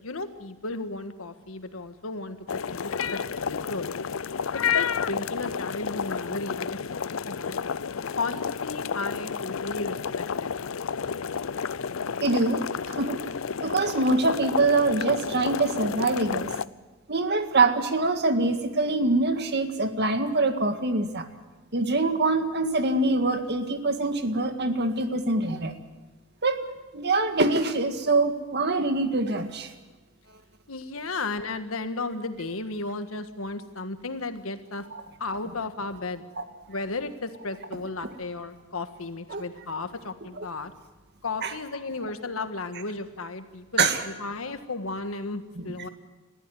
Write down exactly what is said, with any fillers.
You know, people who want coffee but also want to pretend it's just petrol. It's like drinking a childhood memory at a shop. Honestly, I totally respect it. They do. Because mocha people are just trying to survive, I guess. Meanwhile, frappuccinos are basically milkshakes applying for a coffee visa. You drink one and suddenly you are eighty percent sugar and twenty percent regret. But they are delicious, so why am I really to judge? Yeah, and at the end of the day, we all just want something that gets us out of our beds. Whether it's espresso, latte, or coffee mixed with half a chocolate bar, coffee is the universal love language of tired people. And I, for one, am fluent.